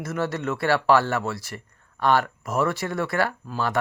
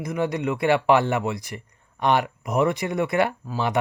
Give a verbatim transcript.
সিন্ধু নদের লোকেরা পাল্লা বলছে আর ভরচের লোকেরা মাদা